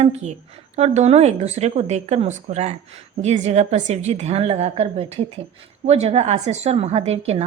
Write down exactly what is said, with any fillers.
किए और दोनों एक दूसरे को देखकर मुस्कुराए। जिस जगह पर शिवजी ध्यान लगाकर बैठे थे वो जगह आसेश्वर महादेव के नाम